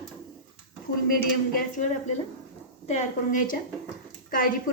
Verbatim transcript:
फुल medium गॅसवर आपल्याला तयार करून घ्यायच्या. काळजीपूर्वक